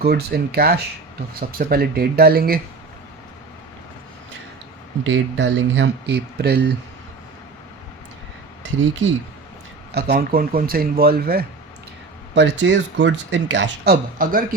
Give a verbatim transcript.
Goods in cash, तो सबसे पहले डेट डालेंगे, डेट डालेंगे हम अप्रैल थ्री की। अकाउंट कौन कौन से इन्वॉल्व है, परचेज गुड्स इन कैश। अब अगर